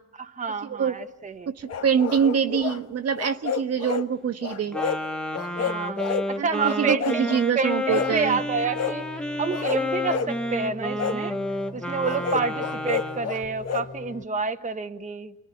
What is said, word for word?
हाँ, किसी हाँ, को ऐसे ही। कुछ पेंटिंग दे दी, मतलब ऐसी चीज़ें जो उनको खुशी दें। अच्छा हाँ, किसी को किसी पेंटिंग चीज़ का शौक पेंटिंग होता से है। याद आया कि हम गेम भी रख सकते हैं ना इसमें, जिसमें वो लोग पार्टिसिपेट करें और काफ़ी एन्जॉय करेंगी।